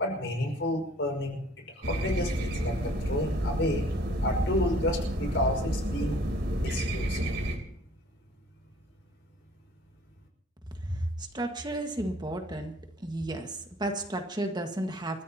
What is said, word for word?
But meaningful learning, it always feels like the throwing away a tool just because it's being misused. Structure is important, yes, but structure doesn't have